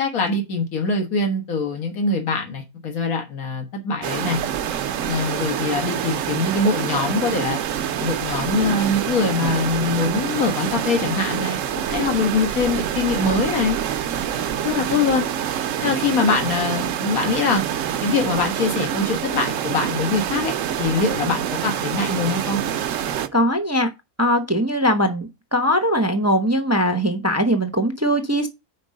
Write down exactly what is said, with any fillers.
Cách là đi tìm kiếm lời khuyên từ những cái người bạn này, trong cái giai đoạn, à, thất bại đấy này. Ờ, rồi thì là đi tìm kiếm những cái hội nhóm, có thể là hội nhóm, ơ, những người mà muốn mở quán cà phê chẳng hạn này, sẽ học được thêm những kinh nghiệm mới này, rất là tốt luôn. Thế là khi mà bạn, ờ, bạn nghĩ là cái việc mà bạn chia sẻ câu chuyện thất bại của bạn với người khác ấy, thì liệu là bạn có cảm thấy ngại ngùng hay không? Có nha, ờ, kiểu như là, mình có rất là ngại ngùng nhưng mà hiện tại thì mình cũng chưa chia